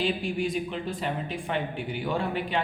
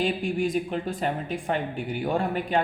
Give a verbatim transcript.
A P B is equal to seventy five degree. और हमें क्या